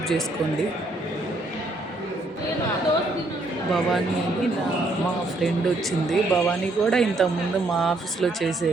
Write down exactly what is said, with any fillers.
చేసుకోండి. భవానీ అని నా మా ఫ్రెండ్ వచ్చింది. భవానీ కూడా ఇంతకుముందు మా ఆఫీస్లో చేసే